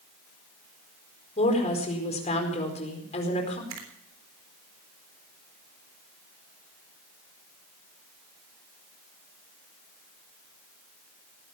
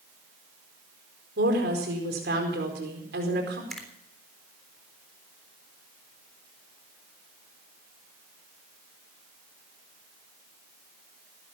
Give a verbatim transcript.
Lord Hussey was found guilty as an accomplice.